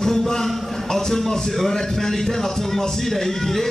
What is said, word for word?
Okuldan atılması, öğretmenlikten atılmasıyla ilgili